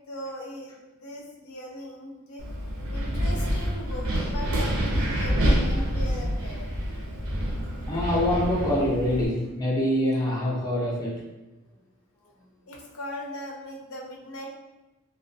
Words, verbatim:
So, i- this really int- interesting book, but I recommend it. Uh, what book are you reading? Maybe uh, I have heard of it. It's called the Mid- the Midnight